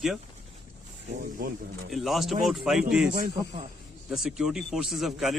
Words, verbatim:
In last about five days, the security forces have carried